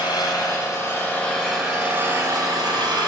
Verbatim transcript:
(no speech)